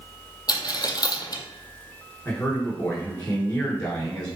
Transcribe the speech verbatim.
I heard of a boy who came near dying as